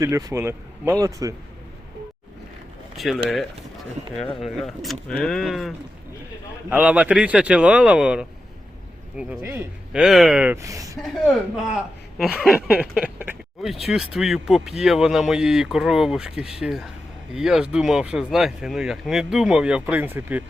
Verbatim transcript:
телефонах. Молодцы. Chile. Eh. A lavatrice ce l'ho al lavoro? Sì. Eh. Ma. Ой, чувствую, поп'є вона моєї коровушки ще. Я ж думав, що, знаєте, ну як, не думав я, в принципі,